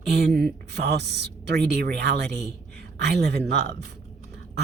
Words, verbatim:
in false three D reality. I live in love.